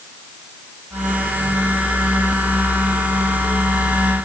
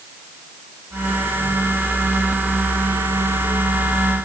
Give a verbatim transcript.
(no speech)